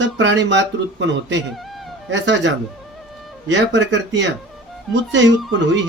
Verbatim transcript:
तब प्राणी मात्र उत्पन्न होते हैं, ऐसा जानो। यह प्रकृतियां मुझसे ही उत्पन्न हुई